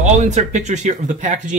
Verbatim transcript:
I'll insert pictures here of the packaging